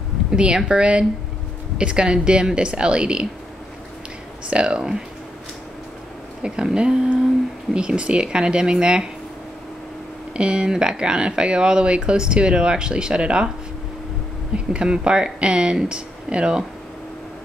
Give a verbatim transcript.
the infrared, it's gonna dim this L E D. So if I come down, you can see it kind of dimming there in the background. And if I go all the way close to it, it'll actually shut it off. I can come apart and it'll